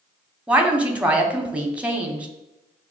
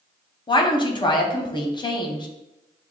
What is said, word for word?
Why don't you try a complete change?